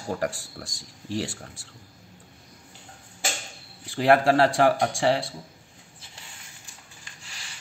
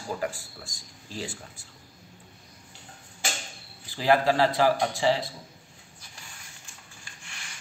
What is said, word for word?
कोटक्स plus सी, ये इसका answer. इसको याद करना अच्छा अच्छा है इसको।